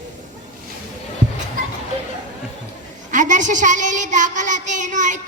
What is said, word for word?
ಆದರ್ಶ ಶಾಲೆಯಲ್ಲಿ ದಾಖಲಾತಿ ಏನು ಆಯ್ತು?